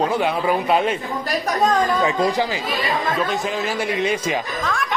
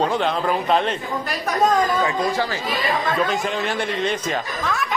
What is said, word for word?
Bueno, déjame preguntarle. No, no. Escúchame, yo pensé que venían de la iglesia.